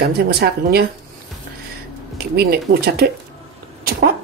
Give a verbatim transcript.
Cắm xem có sạc được không nhá. Cái pin này buộc chặt đấy, chắc quá.